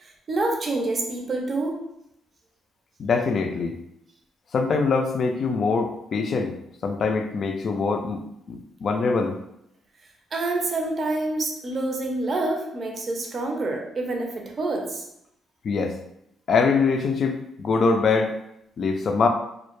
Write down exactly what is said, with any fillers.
Love changes people too. Definitely. Sometimes loves make you more patient. Sometimes it makes you more mm, vulnerable. And sometimes losing love makes you stronger, even if it hurts. Yes. Every relationship, good or bad, leaves a mark.